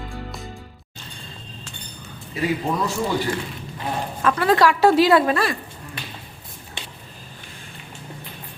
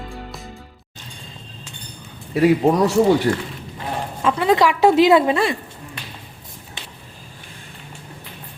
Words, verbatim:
এটা কি পনেরোশো বলছেন? আপনাদের কার্ডটাও দিয়ে রাখবে না?